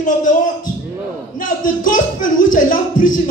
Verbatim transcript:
of the what? No. Now the gospel which I love preaching